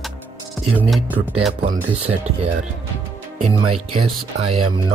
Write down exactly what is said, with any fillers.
You need to tap on reset here. In my case, I am not